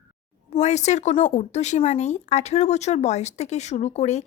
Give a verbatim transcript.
বয়সের কোনো ঊর্ধ্বসীমা নেই। আঠেরো বছর বয়স থেকে শুরু করে